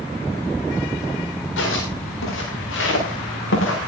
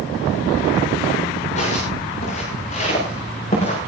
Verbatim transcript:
(no speech)